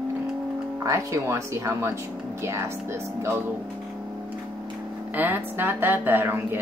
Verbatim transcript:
I actually want to see how much gas this guzzles. And it's not that bad on gas.